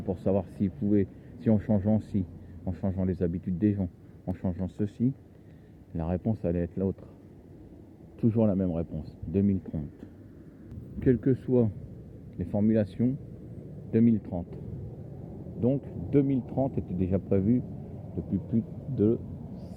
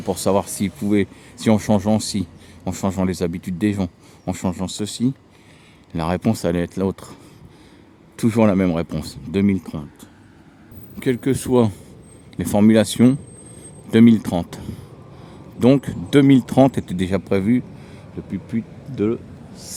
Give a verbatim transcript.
pour savoir s'ils pouvaient, si en changeant si, en changeant les habitudes des gens, en changeant ceci, la réponse allait être l'autre. Toujours la même réponse, deux mille trente. Quelles que soient les formulations, deux mille trente. Donc deux mille trente était déjà prévu depuis plus de